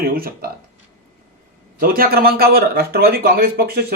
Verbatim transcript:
येऊ शकतात. चौथ्या क्रमांकावर राष्ट्रवादी काँग्रेस पक्ष